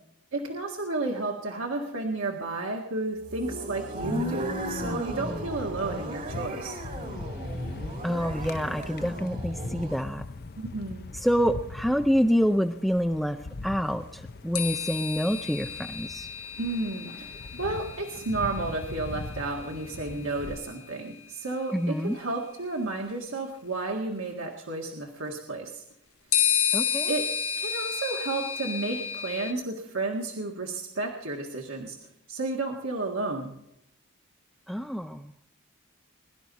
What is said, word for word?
It can also really help to have a friend nearby who thinks like you do, so you don't feel alone in your choice. Oh, yeah, I can definitely see that. Mhm. So, how do you deal with feeling left out when you say no to your friends? Hmm. Well, it's normal to feel left out when you say no to something. So it can Hmm. help to remind yourself why you made that choice in the first place. Okay. It can also help to make plans with friends who respect your decisions so you don't feel alone. Oh.